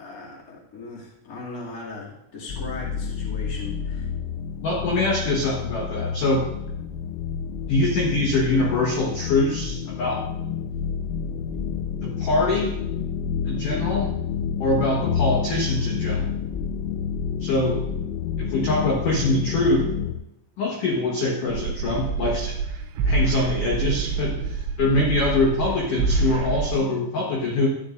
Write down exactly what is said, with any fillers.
I don't know how to describe the situation. Well, let me ask you something about that. So, do you think these are universal truths about the party in general, or about the politicians in general? So, if we talk about pushing the truth, most people would say President Trump likes hangs on the edges, but there may be other Republicans who are also Republican who